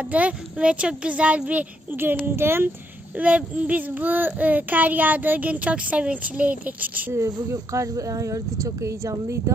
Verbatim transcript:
Ve çok güzel bir gündü. Ve biz bu e, kar yağdığı gün çok sevinçliydik. Bugün kar yağıyordu, çok heyecanlıydı.